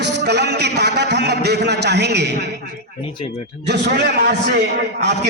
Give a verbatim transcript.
उस कलम की ताकत हम अब देखना चाहेंगे जो सोलह मार्च से आपकी